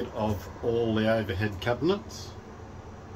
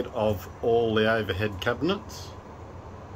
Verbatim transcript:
of all the overhead cabinets.